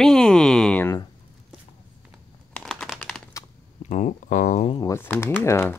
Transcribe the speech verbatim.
Green. Oh, oh, what's in here?